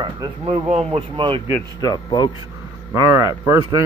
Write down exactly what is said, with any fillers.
Alright, let's move on with some other good stuff, folks. Alright, first thing